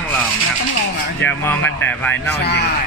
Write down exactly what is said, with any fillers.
ต้องลองนะครับอย่ามองกันแต่ภายนอกจริง